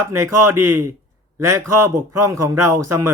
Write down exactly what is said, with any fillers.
ในข้อดีและข้อบกพร่องของเราเสมอ